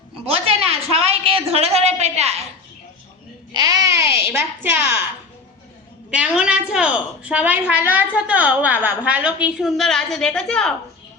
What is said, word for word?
বোঝে না, সবাইকে ধরে ধরে পেটায়। এই বাচ্চা, কেমন আছো? সবাই ভালো আছো তো? বাবা ভালো, কি সুন্দর আছে দেখেছো?